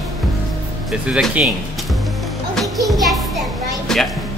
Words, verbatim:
This is a king. Oh, the king gets them, right? Yeah.